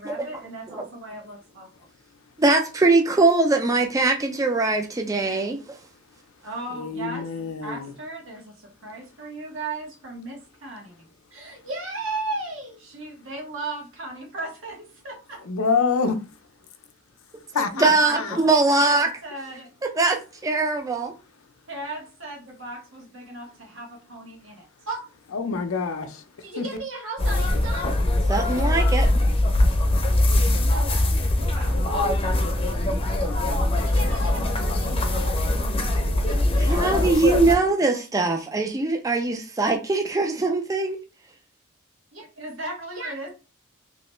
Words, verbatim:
rabbit, and that's also why I love sparkles. That's pretty cool that my package arrived today. Oh, yes, Esther, there's a surprise for you guys from Miss Connie. Yay! She, they love Connie presents. Whoa. Stop, Malak. That's terrible. Dad said the box was big enough to have a pony in it. Oh, oh my gosh. Did you give me a house on Amazon? Something like it. How do you know this stuff? Are you are you psychic or something? Yep. Is that really yeah. what it is?